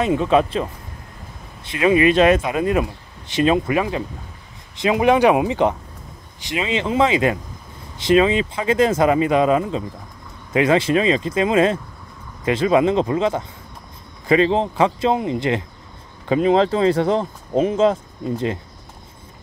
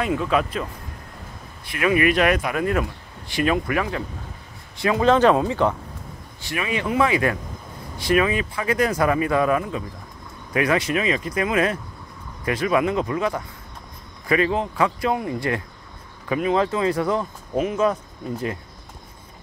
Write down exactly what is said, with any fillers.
인 것 같죠? 신용유의자의 다른 이름은 신용불량자입니다. 신용불량자가 뭡니까? 신용이 엉망이 된, 신용이 파괴된 사람이다 라는 겁니다. 더 이상 신용이 없기 때문에 대출받는 거 불가다. 그리고 각종 이제 금융활동에 있어서 온갖 이제